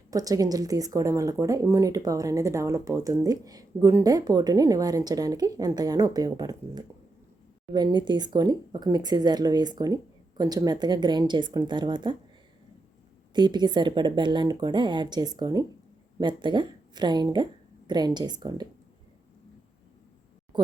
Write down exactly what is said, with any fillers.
పుచ్చగింజలు తీసుకోవడం వల్ల కూడా ఇమ్యూనిటీ పవర్ అనేది డెవలప్ అవుతుంది. గుండె పోటుని నివారించడానికి ఎంతగానో ఉపయోగపడుతుంది. ఇవన్నీ తీసుకొని ఒక మిక్సీ జార్లో వేసుకొని కొంచెం మెత్తగా గ్రైండ్ చేసుకున్న తర్వాత తీపికి సరిపడ బెల్లాన్ని కూడా యాడ్ చేసుకొని మెత్తగా ఫ్రైన్గా గ్రైండ్ చేసుకోండి.